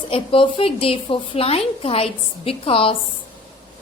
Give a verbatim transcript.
a perfect day for flying kites because